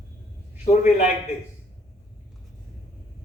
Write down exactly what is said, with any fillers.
should be like this.